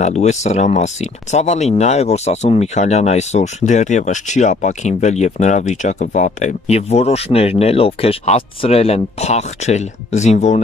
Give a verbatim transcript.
նալու է սրա մասին։ Ցավալին նա է, որ Սասուն Միքայելյան այսօր դեռևս չի ապաքինվել եւ նրա վիճակը վատ է, եւ որոշներն էլ, ովքեր հասցրել են փախչել զինվորների